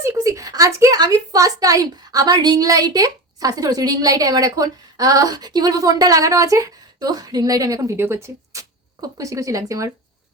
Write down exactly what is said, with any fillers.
খুশি খুশি আজকে আমি ফার্স্ট টাইম আমার রিং লাইটে সাজতে চলেছি। রিং লাইটে আমার এখন কি বলবো ফোনটা লাগানো আছে, তো রিং লাইটে আমি এখন ভিডিও করছি। খুব খুশি খুশি লাগছে আমার।